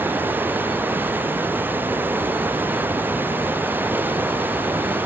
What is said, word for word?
(no speech)